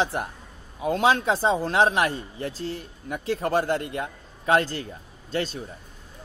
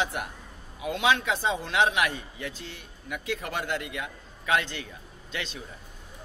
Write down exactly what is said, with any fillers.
अवमान कसा होणार नाही याची नक्की खबरदारी घ्या, काळजी घ्या. जय शिवराय.